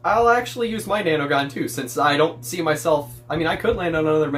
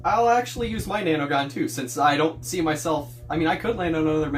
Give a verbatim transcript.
I'll actually use my nanogun too, since I don't see myself... I mean, I could land on another